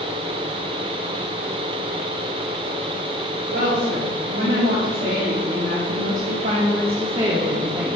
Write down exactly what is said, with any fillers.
Well, sir, you might not want to say anything about the most finalists say anything.